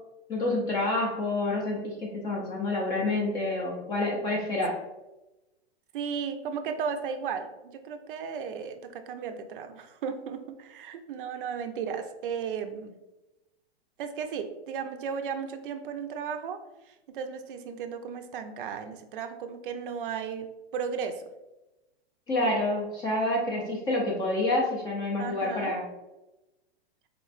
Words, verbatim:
¿No te gusta tu trabajo? ¿No sentís que estés avanzando laboralmente? ¿O cuál, cuál esperar? Sí, como que todo está igual. Yo creo que toca cambiar de trabajo. No, no, mentiras. Eh, es que sí, digamos, llevo ya mucho tiempo en un trabajo, entonces me estoy sintiendo como estancada en ese trabajo, como que no hay progreso. Claro, ya creciste lo que podías y ya no hay más lugar Ajá. para...